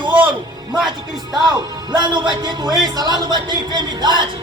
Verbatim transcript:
ouro, mate cristal, lá não vai ter doença, lá não vai ter enfermidade.